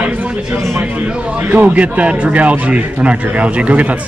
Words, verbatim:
Go get that Dragalge, or not Dragalge, go get that